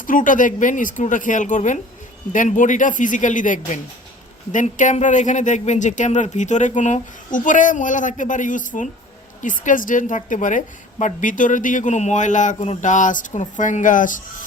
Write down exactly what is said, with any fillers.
স্ক্রুটা দেখবেন, স্ক্রুটা খেয়াল করবেন, দেন বডিটা ফিজিক্যালি দেখবেন, দেন ক্যামেরার এখানে দেখবেন যে ক্যামেরার ভিতরে কোনো উপরে ময়লা থাকতে পারে, ইউজফুল স্ক্র্যাচ ডেন্ট থাকতে পারে, বাট ভিতরের দিকে কোনো ময়লা, কোনো ডাস্ট, কোনো ফাঙ্গাস